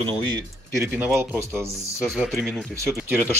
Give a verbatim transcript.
и перепиновал просто за, за три минуты. Все, теперь это